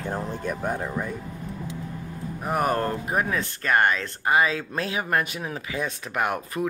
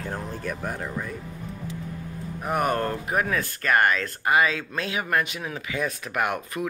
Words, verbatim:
Can only get better, right? Oh, goodness, guys. I may have mentioned in the past about food